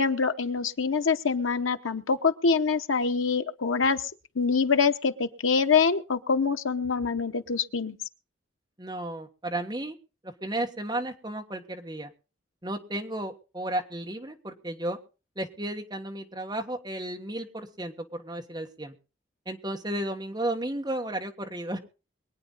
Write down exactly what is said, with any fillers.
ejemplo, en los fines de semana, ¿tampoco tienes ahí horas libres que te queden o cómo son normalmente tus fines? No, para mí los fines de semana es como cualquier día. No tengo hora libre porque yo le estoy dedicando a mi trabajo el mil por ciento, por no decir el cien. Entonces, de domingo a domingo, en horario corrido.